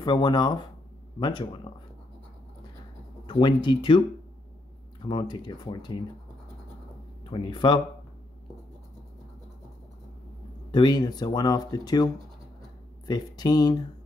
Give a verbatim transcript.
for one off. Bunch of one off. twenty-two. Come on, ticket fourteen. twenty-four. three, that's a one off to two. fifteen.